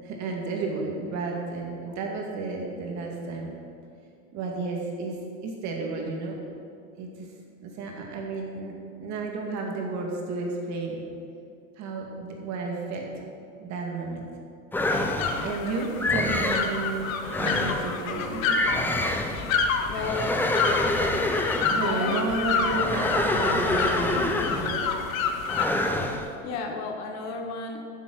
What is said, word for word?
and terrible. But uh, that was the, the last time. But yes, it's it's terrible, you know. It's so, I I mean, now I don't have the words to explain how what I felt that moment. And you tell me what you what you felt. No, I don't want to. Yeah, well, another one